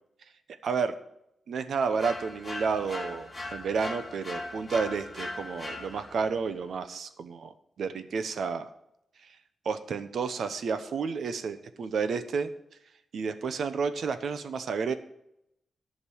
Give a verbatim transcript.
A ver, no es nada barato en ningún lado en verano, pero Punta del Este es como lo más caro y lo más como de riqueza ostentosa, así a full, es, es Punta del Este. Y después en Roche las playas son más agrestes,